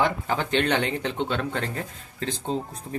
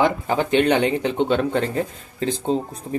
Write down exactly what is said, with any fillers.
यहाँ पर तेल डालेंगे, तेल को गर्म करेंगे, फिर इसको कुछ तो भी